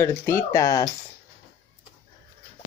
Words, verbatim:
Tortitas.